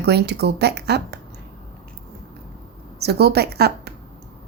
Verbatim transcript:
going to go back up. So go back up